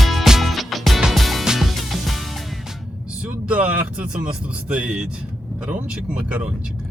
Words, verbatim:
Сюда, хто це у нас тут стоїть? Ромчик, макарончик.